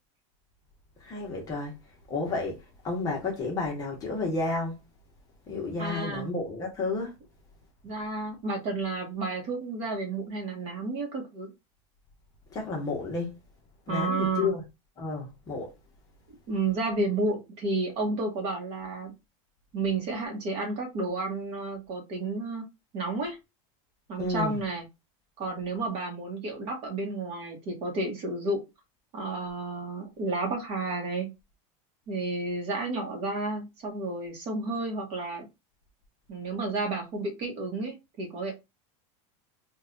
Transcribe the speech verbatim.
Hay vậy trời! Ủa, vậy ông bà có chỉ bài nào chữa về da hông? Ví dụ da nổi À. mụn các thứ á. Da bài tập là bài thuốc da về mụn hay là nám điếc các thứ? Chắc là mụn đi, nám thì À. chưa. Ờ, mụn. Ừm, da về mụn thì ông tôi có bảo là mình sẽ hạn chế ăn các đồ ăn, ơ, có tính, ơ, nóng ấy, nóng trong Ừm. này. Còn nếu mà bà muốn, kiểu, đắp ở bên ngoài thì có thể sử dụng, ờ, lá bạc hà này, thì giã nhỏ ra xong rồi xông hơi hoặc là nếu mà da bà không bị kích ứng ấy thì có thể